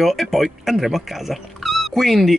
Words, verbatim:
e poi andremo a casa. Quindi